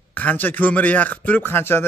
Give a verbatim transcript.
qancha ko'mir yaqib turib qanchani